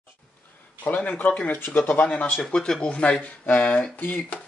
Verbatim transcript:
Kolejnym krokiem jest przygotowanie naszej płyty głównej i